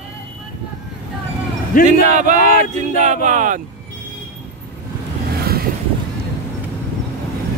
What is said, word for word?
जिंदाबाद जिंदाबाद।